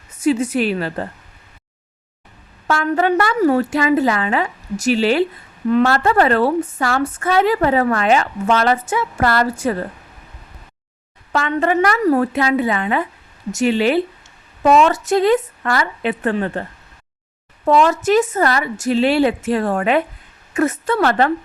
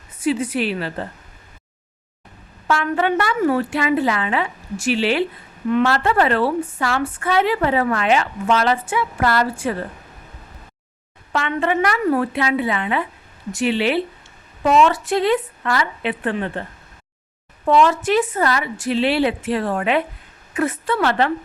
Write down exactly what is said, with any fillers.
സ്ഥിതി ചെയ്യുന്നത്. പന്ത്രണ്ടാം നൂറ്റാണ്ടിലാണ് ജില്ലയിൽ മതപരവും സാംസ്കാരികപരമായ വളർച്ച പ്രാപിച്ചത്. പന്ത്രണ്ടാം നൂറ്റാണ്ടിലാണ് ജില്ലയിൽ പോർച്ചുഗീസുകാർ എത്തുന്നത്. പോർച്ചുഗീസുകാർ ജില്ലയിലെത്തിയതോടെ ക്രിസ്തുമതം